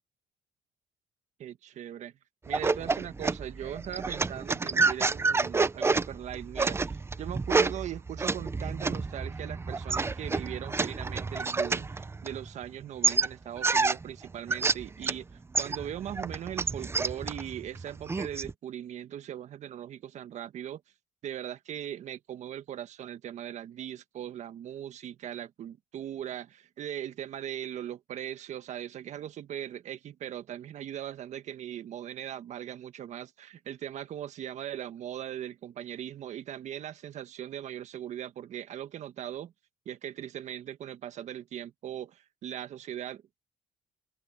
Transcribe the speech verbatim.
Qué chévere. Mira, entonces una cosa, yo estaba pensando que me diré como en algo super light. Mira, yo me acuerdo y escucho con tanta nostalgia a las personas que vivieron genuinamente el boom de los años noventa en Estados Unidos principalmente. Y cuando veo más o menos el folclore y esa época de descubrimientos y avances tecnológicos tan rápido, de verdad es que me conmueve el corazón el tema de las discos, la música, la cultura, eh, el tema de lo- los precios, ¿sabes? O sea, que es algo súper X, pero también ayuda bastante a que mi moneda valga mucho más. El tema, como se llama, de la moda, del compañerismo y también la sensación de mayor seguridad, porque algo que he notado, y es que tristemente con el pasar del tiempo, la sociedad